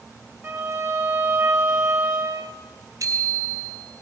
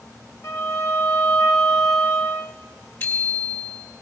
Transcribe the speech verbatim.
(no speech)